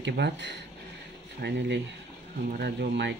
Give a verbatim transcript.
के बाद फाइनली हमारा जो माइक